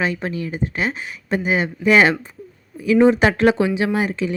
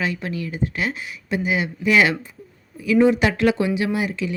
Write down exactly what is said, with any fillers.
Fry பண்ணி எடுத்துட்டேன். இப்போ இந்த வே இன்னொரு தட்டில் கொஞ்சமாக இருக்குது இல்லையா,